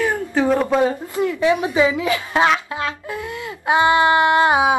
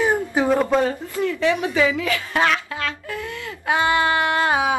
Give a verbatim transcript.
Durable. Eh, medeni. Ah.